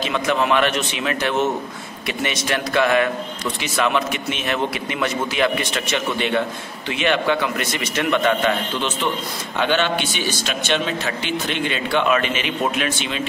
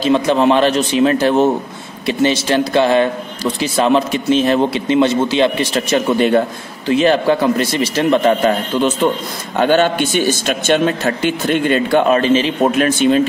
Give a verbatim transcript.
कि मतलब हमारा जो सीमेंट है वो कितने स्ट्रेंथ का है, उसकी सामर्थ्य कितनी है, वो कितनी मजबूती आपके स्ट्रक्चर को देगा, तो ये आपका कंप्रेसिव स्ट्रेंथ बताता है। तो दोस्तों अगर आप किसी स्ट्रक्चर में तैंतीस ग्रेड का ऑर्डिनरी पोर्टलैंड सीमेंट